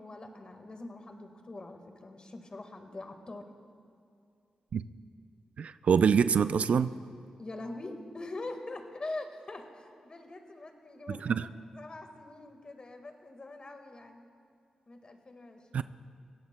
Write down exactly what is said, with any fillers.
هو لا انا لازم اروح عند دكتور على فكره، مش مش هروح عند عطار. هو بيل جيتس مات اصلا؟ يا لهوي بيل جيتس مات من يجي مثلا سبع سنين كده، مات من زمان قوي يعني، مات ألفين وعشرين.